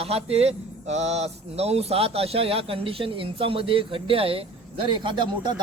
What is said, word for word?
दहा ते नऊ सात अशा ह्या कंडिशन इंचामध्ये खड्डे आहे. जर एखाद्या मोठा